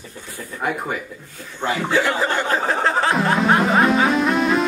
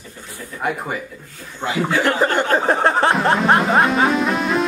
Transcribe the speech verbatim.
I quit. Brian.